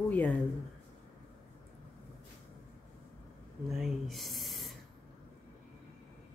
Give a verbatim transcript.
Yan. Nice.